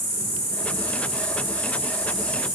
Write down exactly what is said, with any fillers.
(no speech)